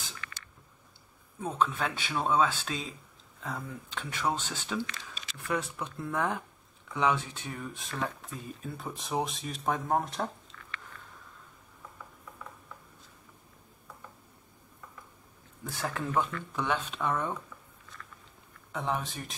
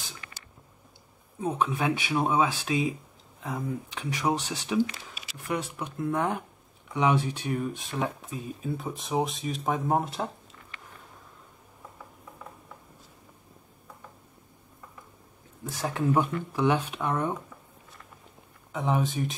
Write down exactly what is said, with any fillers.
more conventional O S D um, control system. The first button there allows you to select the input source used by the monitor. The second button, the left arrow, allows you